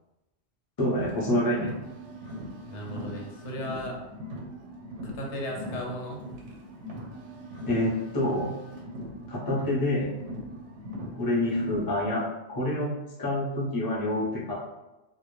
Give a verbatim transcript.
そうだね、細長いね。なるほどね。それは片手で扱うもの？えー、っと片手でこれにふあいやこれを使うときは両手か